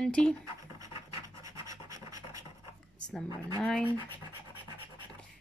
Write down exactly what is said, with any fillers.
twenty. It's number nine.